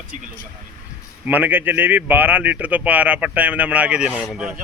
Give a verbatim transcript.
ਪੱਚੀ ਕਿਲੋ ਦਾ। ਮੰਨ ਕੇ ਚੱਲੇ ਵੀ ਬਾਰਾਂ ਲੀਟਰ ਤੋਂ ਪਾਰ ਆਪਾਂ ਟਾਈਮ ਦਾ ਬਣਾ ਕੇ ਦੇਵਾਂਗੇ ਬੰਦੇ ਨੂੰ।